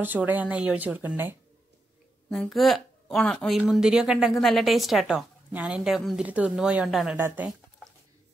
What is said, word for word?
കുറച്ചുകൂടെ ഞാൻ നെയ്യ് ഒഴിച്ച് കൊടുക്കണ്ടേ. നിങ്ങൾക്ക് ഉണ ഈ മുന്തിരിയൊക്കെ ഉണ്ടെങ്കിൽ നല്ല ടേസ്റ്റ് ആട്ടോ. ഞാൻ എൻ്റെ മുന്തിരി തീർന്നു പോയോണ്ടാണ് ഇടാത്തത്.